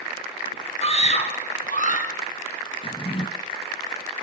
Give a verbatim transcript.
(no speech)